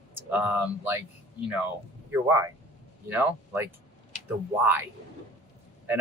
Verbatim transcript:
Um, like, you know, your why, you know, like the why.